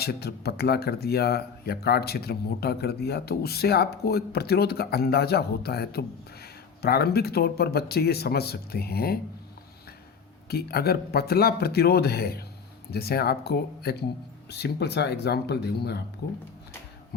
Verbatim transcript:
क्षेत्र पतला कर दिया या काट क्षेत्र मोटा कर दिया, तो उससे आपको एक प्रतिरोध का अंदाज़ा होता है। तो प्रारंभिक तौर पर बच्चे ये समझ सकते हैं कि अगर पतला प्रतिरोध है, जैसे आपको एक सिंपल सा एग्जांपल दूँ मैं आपको,